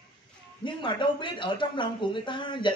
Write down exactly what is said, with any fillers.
Nhưng mà đâu biết ở trong lòng của người ta vậy